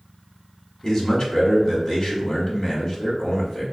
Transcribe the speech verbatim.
It is much better that they should learn to manage their own affairs.